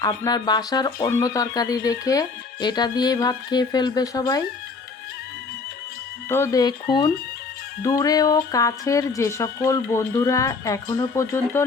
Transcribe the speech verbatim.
আপনার বাসার অন্য তরকারি রেখে এটা দিয়ে ভাত খেয়ে ফেলবে সবাই। তো দেখুন, দূরে ও কাছের যে সকল বন্ধুরা এখনো পর্যন্ত